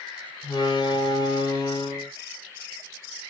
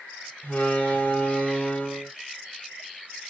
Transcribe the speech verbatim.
(no speech)